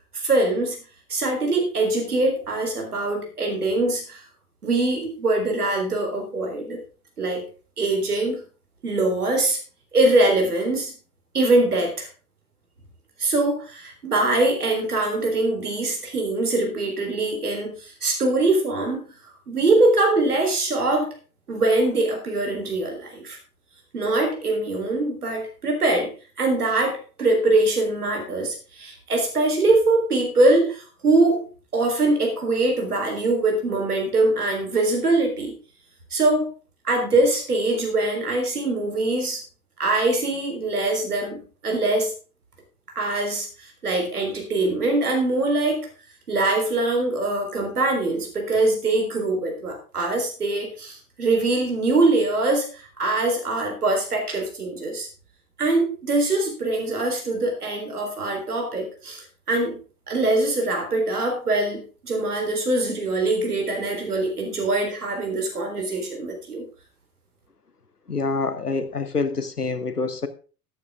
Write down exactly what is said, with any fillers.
Films subtly educate us about endings we would rather avoid, like aging, loss, irrelevance, even death. So, by encountering these themes repeatedly in story form, we become less shocked when they appear in real life. Not immune, but prepared. And that preparation matters, especially for people who often equate value with momentum and visibility. So, at this stage, when I see movies, I see less them uh, less as like entertainment and more like lifelong uh, companions because they grow with wa- us. They reveal new layers as our perspective changes. And this just brings us to the end of our topic. And let's just wrap it up. Well, Jamal, this was really great and I really enjoyed having this conversation with you. Yeah, I, I felt the same. It was such